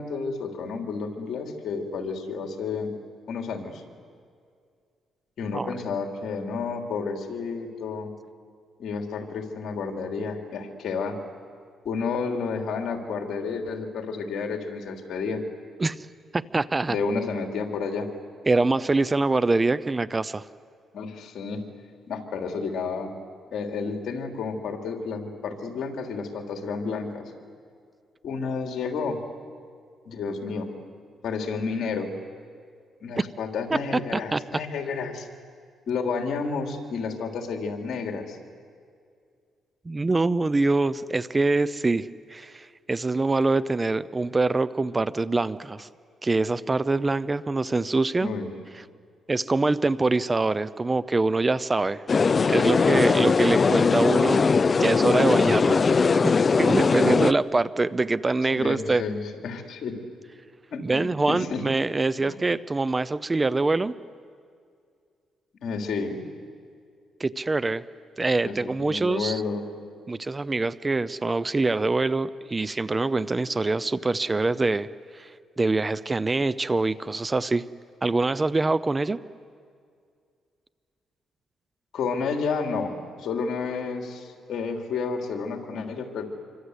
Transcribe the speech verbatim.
Es otro, ¿no? Un bulldog inglés que falleció hace unos años. Y uno No, pensaba que no, pobrecito, iba a estar triste en la guardería. Eh, ¿qué va? Uno lo dejaba en la guardería y ese perro seguía derecho, ni se despedía. De una se metía por allá. era más feliz en la guardería que en la casa. Ay, sí. No, pero eso llegaba. Él, él tenía como partes, las partes blancas y las patas eran blancas. Una vez llegó, Dios mío, parecía un minero. Las patas negras, negras. Lo bañamos y las patas seguían negras. No, Dios, es que sí, eso es lo malo de tener un perro con partes blancas, que esas partes blancas cuando se ensucian Uy, es como el temporizador, es como que uno ya sabe, es lo que, lo que le cuenta a uno que ya es hora de bañarlo, dependiendo de la parte, de qué tan negro sí, esté. sí, sí. Ven, Juan, Sí. me decías que tu mamá es auxiliar de vuelo. Eh, sí, Qué chévere. Eh, es tengo auxiliar de muchos, vuelo. muchas amigas que son auxiliar de vuelo y siempre me cuentan historias súper chéveres de, de viajes que han hecho y cosas así. ¿Alguna vez has viajado con ella? Con ella no, solo una vez eh, fui a Barcelona con ella, pero